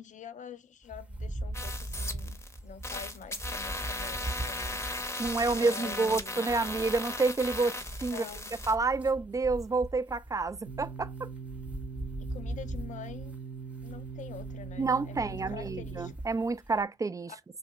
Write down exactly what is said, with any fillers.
dia ela já deixou um pouco assim, não faz mais como. Não é o mesmo gosto, né, amiga? Não tem aquele gostinho que você fala, ai meu Deus, voltei para casa. E comida de mãe não tem outra, né? Não é tem, amiga. É muito característico.